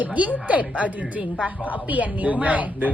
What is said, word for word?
ยิ่งเจ็บเอาจริงๆป่ะเขาเปลี่ยนนิ้วใหม่